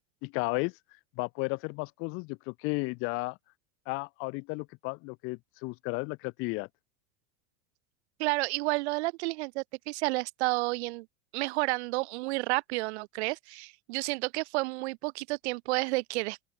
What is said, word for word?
y cada vez va a poder hacer más cosas. Yo creo que ya ah, ahorita lo que, lo que se buscará es la creatividad. Claro, igual lo de la inteligencia artificial ha estado yen- mejorando muy rápido, ¿no crees? Yo siento que fue muy poquito tiempo desde que des-